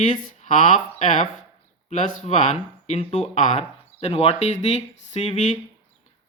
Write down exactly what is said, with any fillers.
is half F plus one into R, then what is the C V?